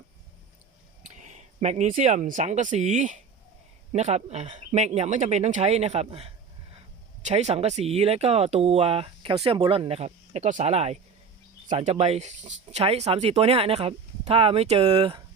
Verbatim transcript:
แมกนีเซียมสังกะสีนะครับแมกเนี่ยไม่จำเป็นต้องใช้นะครับใช้สังกะสีแล้วก็ตัวแคลเซียมโบรอนนะครับแล้วก็สาหร่ายสารจับใบใช้ สามสี่ ตัวเนี้ยนะครับถ้าไม่เจอ